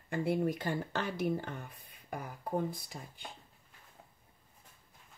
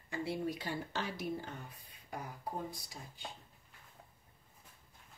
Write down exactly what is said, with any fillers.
and then we can add in our uh, cornstarch.